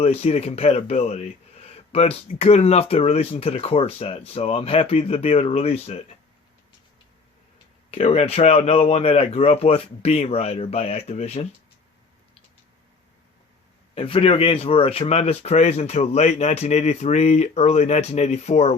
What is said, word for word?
really see the compatibility. But it's good enough to release into the core set, so I'm happy to be able to release it. Okay, we're going to try out another one that I grew up with, Beam Rider by Activision. And video games were a tremendous craze until late nineteen eighty-three, early nineteen eighty-four.